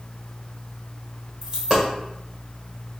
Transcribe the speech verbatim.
(no speech)